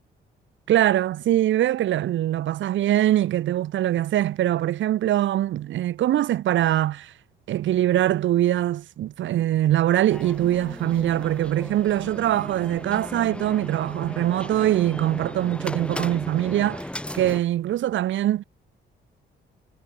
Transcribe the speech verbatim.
Claro, sí, veo que lo, lo pasás bien y que te gusta lo que haces, pero por ejemplo, mm, eh, ¿cómo haces para equilibrar tu vida s- fa- eh, laboral y tu vida familiar? Porque, por ejemplo, yo trabajo desde casa y todo mi trabajo es remoto y comparto mucho tiempo con mi familia, que incluso también